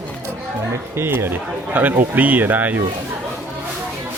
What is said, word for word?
มันไม่เท่อะดิถ้าเป็นอกดี้อะได้อยู่